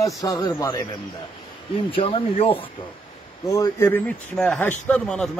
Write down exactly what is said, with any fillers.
Sağır var evimdə. İmkanım yoxdur. O evimi tikməyə həştad manat